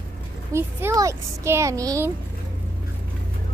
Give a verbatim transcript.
We feel like scanning.